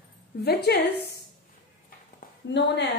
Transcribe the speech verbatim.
which is known